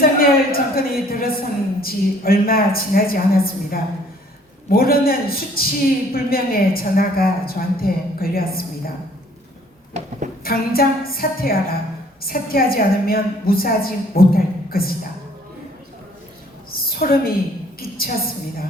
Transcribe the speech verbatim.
윤석열 정권이 들어선 지 얼마 지나지 않았습니다. 모르는 수치불명의 전화가 저한테 걸려왔습니다. 당장 사퇴하라. 사퇴하지 않으면 무사하지 못할 것이다. 소름이 끼쳤습니다.